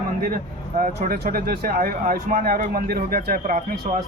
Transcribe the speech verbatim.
मंदिर छोटे छोटे जैसे आयुष्मान आरोग्य मंदिर हो गया, चाहे प्राथमिक स्वास्थ्य